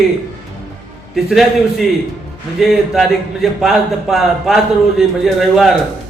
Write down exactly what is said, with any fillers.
तिसऱ्या दिवशी म्हणजे तारीख म्हणजे पाच पाच रोजी म्हणजे रविवार